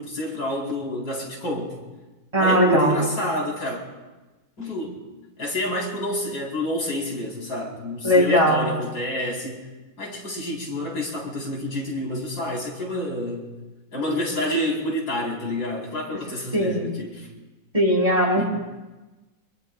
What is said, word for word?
central do, da sitcom. Ah, é muito engraçado, cara. Muito... Essa aí é mais pro, non, é, pro nonsense mesmo, sabe? Não sei o que acontece. Mas tipo assim, gente, não era pra isso estar acontecendo aqui de jeito nenhum. Mas pessoal, ah, isso aqui é uma, é uma universidade comunitária, tá ligado? Claro que vai acontecer essas coisas aqui. Sim, ah,